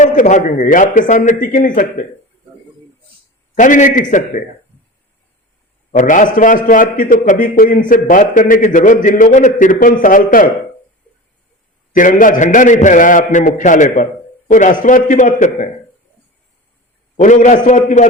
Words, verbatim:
के भागेंगे, ये आपके सामने टिक ही नहीं सकते, कभी नहीं टिक सकते। और राष्ट्रवादवाद की तो कभी कोई इनसे बात करने की जरूरत, जिन लोगों ने तिरपन साल तक तिरंगा झंडा नहीं फहराया अपने मुख्यालय पर, वो राष्ट्रवाद की बात करते हैं। वो लोग राष्ट्रवाद की बात